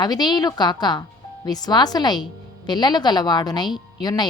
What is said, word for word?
అవిధేయులు కాక విశ్వాసులై పిల్లలు గలవాడునై ఉన్న